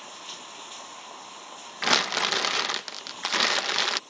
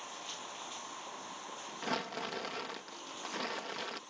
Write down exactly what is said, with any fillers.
(no speech)